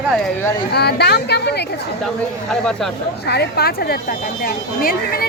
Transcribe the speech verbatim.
দাম কেমন রেখেছো? সাড়ে পাঁচ হাজার সাড়ে পাঁচ হাজার টাকা। Male female